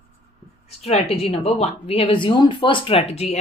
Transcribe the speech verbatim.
Strategy number one. We have assumed first strategy